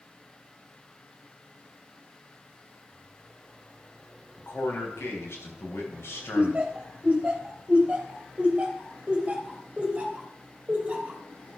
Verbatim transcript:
The coroner gazed at the witness sternly.